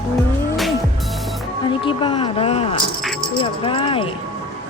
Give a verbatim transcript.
อุ้ยอันนี้กี่บาทอ่ะกูอยากได้